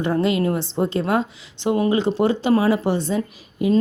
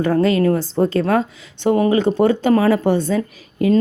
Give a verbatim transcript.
சொல்கிறாங்க யூனிவர்ஸ். ஓகேவா? ஸோ உங்களுக்கு பொருத்தமான பர்சன் இன்னும்